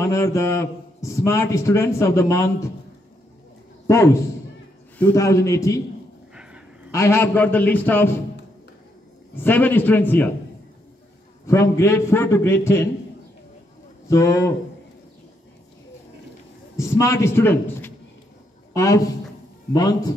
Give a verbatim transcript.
Honor the Smart Students of the Month P O S twenty eighteen. I have got the list of seven students here from grade four to grade ten. So, Smart Student of Month